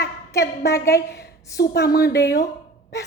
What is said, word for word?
paquet bagay sou pas mande yo.